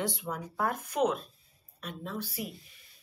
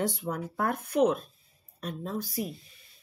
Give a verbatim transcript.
is one power four. And now see,